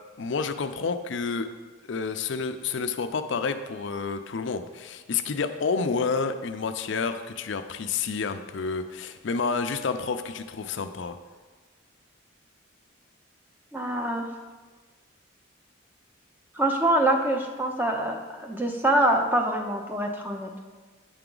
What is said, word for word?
Moi, je comprends que euh, ce ne, ce ne soit pas pareil pour euh, tout le monde. Est-ce qu'il y a au moins une matière que tu apprécies un peu, même un- juste un prof que tu trouves sympa? Ah, franchement, là que je pense à, de ça, pas vraiment, pour être honnête.